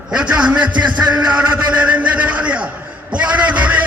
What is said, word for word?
Hoca Ahmet Yeser'li Anadolu elinde de var ya, bu Anadolu'ya